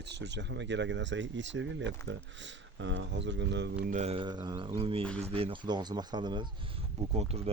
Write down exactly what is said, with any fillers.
yetishtiruvchi hamma kerakli narsaga yetishtirib berilyapti. Hozirgi kunda bunda umumiy bizda endi xudo xolsa maqsadimiz bu konturda